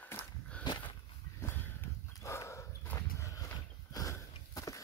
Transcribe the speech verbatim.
(no speech)